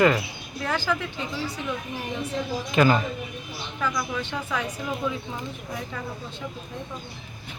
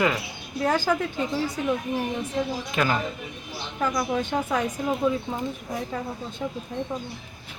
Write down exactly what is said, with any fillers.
বিয়ার সাথে ঠিক হয়েছিল ভেঙে গেছে। কেন? টাকা পয়সা চাইছিল, গরিব মানুষ ভাই, টাকা পয়সা কোথায় পাবো?